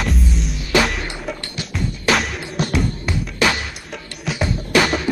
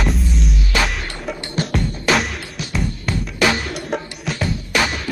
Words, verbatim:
(no speech)